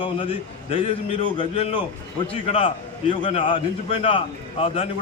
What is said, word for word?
ఉన్నది. దయచేసి మీరు గజ్వేల్లో వచ్చి ఇక్కడ ఈ యొక్క నిలిచిపోయిన దాన్ని